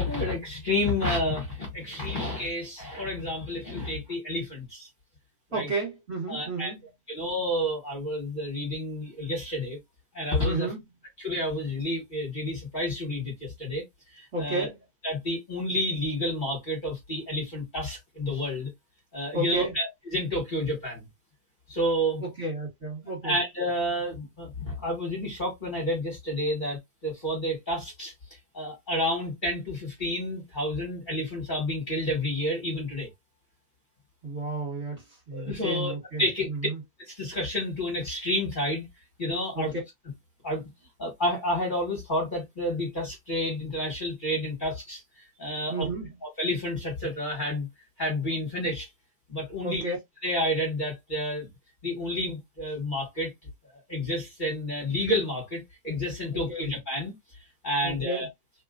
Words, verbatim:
an extreme uh, extreme case. For example, if you take the elephants, right? Okay. Uh, Mm-hmm. and you know, I was uh, reading yesterday, and I was uh, Mm-hmm. actually I was really uh, really surprised to read it yesterday. Uh, Okay. that the only legal market of the elephant tusk in the world, uh, you know, Okay. uh, is in Tokyo, Japan. So Okay. Okay. Okay. and uh, I was really shocked when I read yesterday that uh, for their tusks, uh, around ten to fifteen thousand elephants are being killed every year, even today. Wow, that's insane. So Okay. taking take Mm-hmm. this discussion to an extreme side, you know, I've, Okay. I've, uh, I, I had always thought that uh, the tusk trade, international trade in tusks uh, of, Mm-hmm. of elephants, et cetera, had had been finished. But only Okay. yesterday I read that uh, the only uh, market uh, exists in uh, legal market exists in Tokyo, Okay. Japan, and uh, Okay.